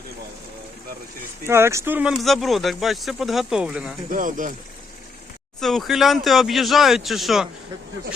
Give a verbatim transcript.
А, як штурман в Забродах, бач, все підготовлено. Да, да. Це ухилянти об'їжджають чи що?